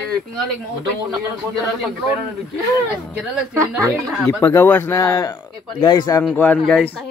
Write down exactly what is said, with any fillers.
Tingaling mo utay mo na Geraldine Ron. Geraldine Geraldine. Gipagawas na guys ang kuan guys.